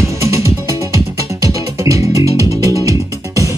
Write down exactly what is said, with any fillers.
(no speech)